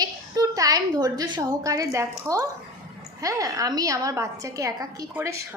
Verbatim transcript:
একটু টাইম ধৈর্য সহকারে দেখো। হ্যাঁ, আমি আমার বাচ্চাকে একা কী করে